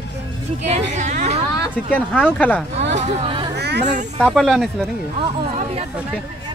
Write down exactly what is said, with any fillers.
chicken chicken how खाला माने तापर लाने छिला नेकी ओके